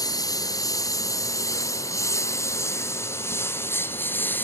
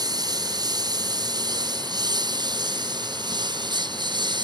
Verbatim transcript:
(no speech)